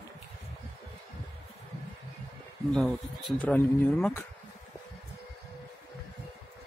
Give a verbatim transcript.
Да, вот центральный универмаг.